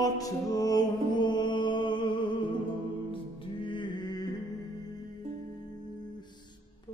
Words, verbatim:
Not the world.